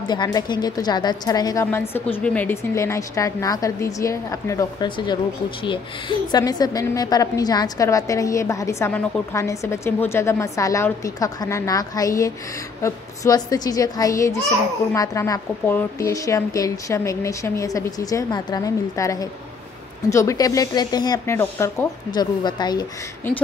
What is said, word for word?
ध्यान रखेंगे तो ज़्यादा अच्छा रहेगा। मन से कुछ भी मेडिसिन लेना स्टार्ट ना कर दीजिए, अपने डॉक्टर से ज़रूर पूछिए। समय समय पर अपनी जांच करवाते रहिए। बाहरी सामानों को उठाने से बचें। बहुत ज़्यादा मसाला और तीखा खाना ना खाइए। स्वस्थ चीज़ें खाइए जिससे भरपूर मात्रा में आपको पोटेशियम, कैल्शियम, मैग्नीशियम ये सभी चीज़ें मात्रा में मिलता रहे। जो भी टेबलेट लेते हैं अपने डॉक्टर को ज़रूर बताइए। इन